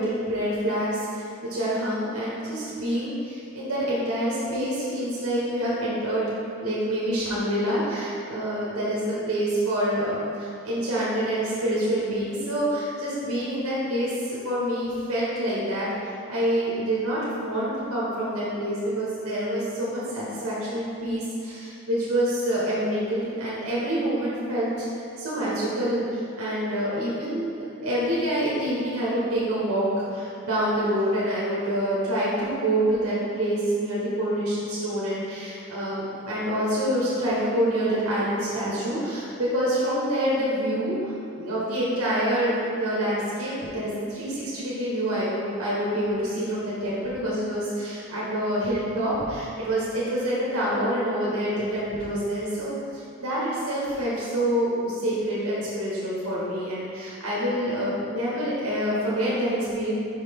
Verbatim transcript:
red flags which are hung, and just being in that entire space feels like you have entered, like maybe Shangri-La, uh, that is the place for um, enchanted and spiritual beings. So just being in that place for me felt like that. I did not want to come from that place because there was so much satisfaction and peace which was uh, emanated, and every moment felt so magical. And uh, even every day in the evening I would take a walk down the road, and I would uh, try to go to that place near the coronation stone, and uh, and also s- try to go near that iron statue, because from there the view of the entire uh, landscape, that is the three sixty degree view, i would i would be able to see from the temple, because it was at a hilltop. It was it was like a tower, and over there the temple was there. So that itself felt so sacred and spiritual for me, and I will uh, never uh, forget that experience.